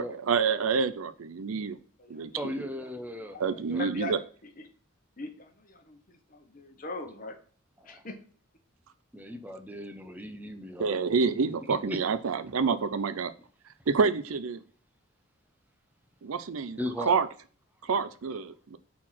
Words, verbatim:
I, I interrupted you. You need. Like, oh yeah, yeah, yeah. Uh, you need, you got, Jones, right? Man, he about dead anyway. He, he be all right. Yeah, he, he's a fucking nigga. I thought that motherfucker might got. The crazy shit is, what's the name? Clark. Clark's good. But